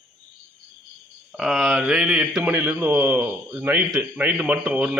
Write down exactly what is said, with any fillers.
daily எட்டு மணிலேருந்து night night மட்டும் ஒரு